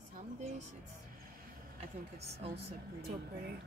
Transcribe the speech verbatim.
Some days it's, I think it's also pretty. So pretty.